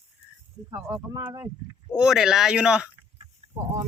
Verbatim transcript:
เขาออกก็มาเลยโอ้ได้ลายอยู่เนาะ